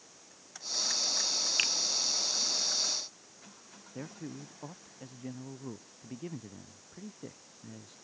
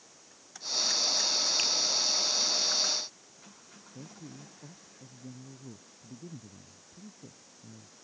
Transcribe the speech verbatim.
They're free, but, as a general rule, to be given to them pretty thick, as